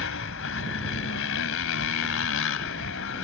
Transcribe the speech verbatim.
(no speech)